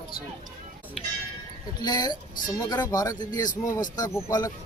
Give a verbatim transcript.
છે. એટલે સમગ્ર ભારત દેશમાં વસતા ગોપાલક